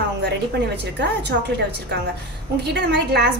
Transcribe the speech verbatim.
அவங்க ரெடி பண்ணி வச்சிருக்க சாக்லேட் வச்சிருக்காங்க. உங்ககிட்ட இந்த மாதிரி கிளாஸ்